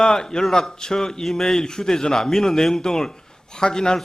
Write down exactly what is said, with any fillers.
연락처, 이메일, 휴대전화, 민원 내용 등을 확인할